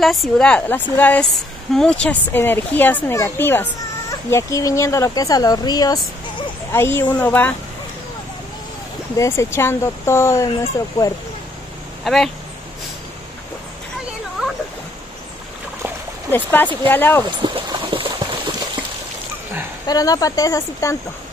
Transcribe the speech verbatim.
La ciudad, la ciudad es muchas energías negativas y aquí viniendo lo que es a los ríos, ahí uno va desechando todo de nuestro cuerpo. A ver, despacio, ya le ahogues, pero no patees así tanto.